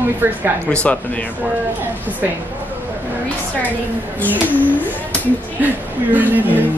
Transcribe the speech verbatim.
When we first got here. We slept in the airport. Uh, to Spain. We're restarting. We were in India.